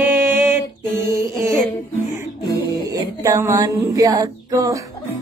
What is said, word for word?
Tiit, tiit ka man biag ko.